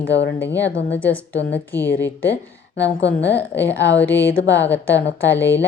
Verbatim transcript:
cover ഉണ്ടെങ്കിൽ അതൊന്ന് just ഒന്ന് കീറിയിട്ട് നമുക്കൊന്ന് ആ ഒരു ഏത് ഭാഗത്താണോ തലയിൽ